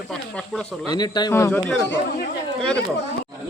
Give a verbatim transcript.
any time